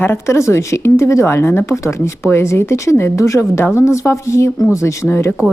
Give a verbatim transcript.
Характеризуючи індивідуальну неповторність поезії Тичини, дуже вдало назвав її музичною рікою.